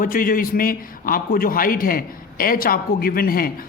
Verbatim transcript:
बच्चों जो इसमें आपको जो हाइट है एच आपको गिवन है